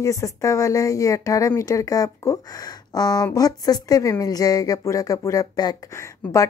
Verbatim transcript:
ये सस्ता वाला है, ये अठारह मीटर का आपको आ, बहुत सस्ते में मिल जाएगा पूरा का पूरा पैक। बट